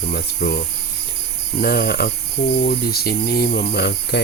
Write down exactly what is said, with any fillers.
Mas Bro. Nah, aku di sini memakai